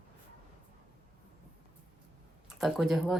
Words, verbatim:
Так одягла,